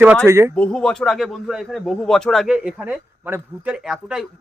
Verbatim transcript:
দেখতে পাচ্ছ এই যে বহু বছর আগে বন্ধুরা এখানে বহু বছর আগে এখানে মানে ভূতের এতটাই